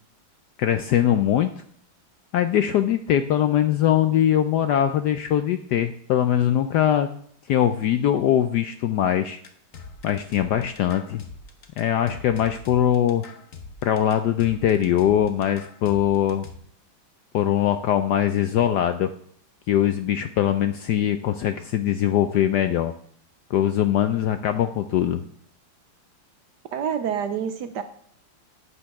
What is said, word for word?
crescendo muito. Aí deixou de ter, pelo menos onde eu morava, deixou de ter. Pelo menos nunca tinha ouvido ou visto mais, mas tinha bastante. É, eu acho que é mais por para o lado do interior, mais por, por um local mais isolado, que os bichos pelo menos se conseguem se desenvolver melhor. Porque os humanos acabam com tudo. É verdade, em cidade.